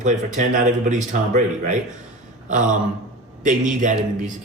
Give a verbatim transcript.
Play for ten, not everybody's Tom Brady, right? Um, they need that in the music